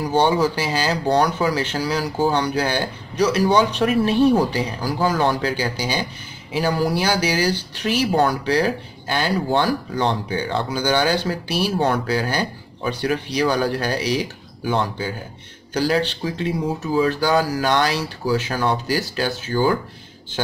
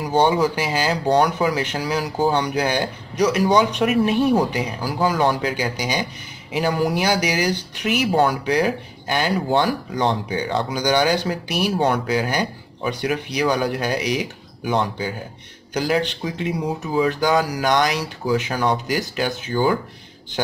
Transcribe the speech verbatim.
Involve होते हैं bond formation में, उनको हम जो है जो इन्वॉल्व सॉरी नहीं होते हैं उनको हम लॉन पेयर कहते हैं। In ammonia there is three bond pair and one lone pair. आपको नजर आ रहा है इसमें तीन बॉन्ड पेयर हैं और सिर्फ ये वाला जो है एक लॉन पेयर है। तो let's quickly move towards the ninth question of this test your